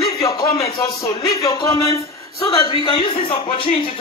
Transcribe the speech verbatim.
Leave your comments also. Leave your comments so that we can use this opportunity to